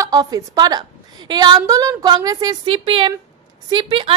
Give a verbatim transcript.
Office পাড়া। এই আন্দোলন কংগ্রেসের সিপিএম সিপিআই